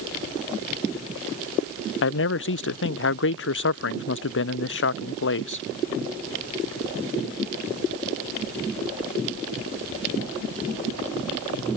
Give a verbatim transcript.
I have never ceased to think how great your sufferings must have been in this shocking place.